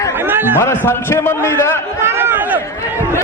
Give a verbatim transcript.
మన సంక్షేమం మీద